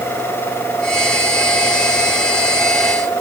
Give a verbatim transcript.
(no speech)